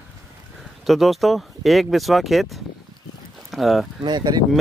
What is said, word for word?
तो दोस्तों एक बिस्वा खेत में करीब